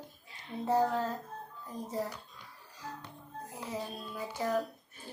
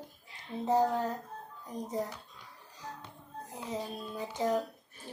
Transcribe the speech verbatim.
എന്താ ഇത് മറ്റേ